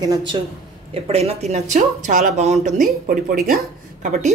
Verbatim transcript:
తినొచ్చు, ఎప్పుడైనా తినొచ్చు, చాలా బాగుంటుంది పొడి పొడిగా. కాబట్టి